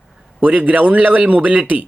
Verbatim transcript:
ഒരു ground level mobility